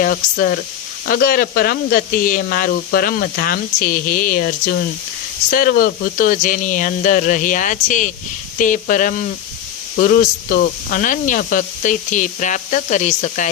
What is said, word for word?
અક્ષર અગર પરમ ગતિએ મારું પરમ ધામ છે હે અર્જુન. સર્વભૂતો જેની અંદર રહ્યા છે તે પરમ પુરુષ તો અનન્ય ભક્તિથી પ્રાપ્ત કરી શકાય.